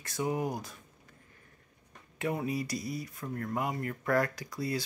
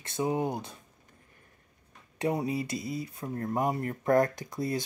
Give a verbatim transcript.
weeks old. Don't need to eat from your mom. You're practically as